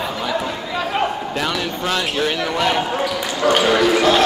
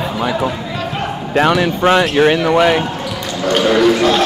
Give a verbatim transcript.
Michael. Down in front, you're in the way.